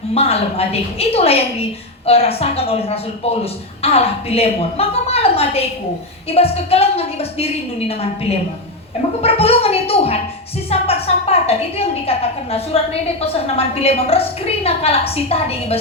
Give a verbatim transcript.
maailm-adikku. Itulah yang dirasakan oleh Rasul Paulus, Allah Pilemon. Maka maailm-adikku, ibas kekelangan, ibas dirindu ni naman Pilemon. Emang keperpulungan ni Tuhan, si sampat-sampatan itu yang dikatakan nah surat nede pasal naman Pilemon, reskrina kalak si tadi ibas